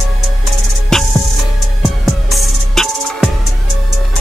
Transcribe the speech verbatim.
(no speech)